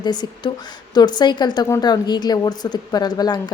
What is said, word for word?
ಇದೆ ಸಿಕ್ತು. ದೊಡ್ಡ ಸೈಕಲ್ ತಗೊಂಡ್ರೆ ಅವ್ನಿಗೆ ಈಗಲೇ ಓಡಿಸೋದಕ್ಕೆ ಬರಲ್ವಲ್ಲ, ಹಂಗಾಗಿ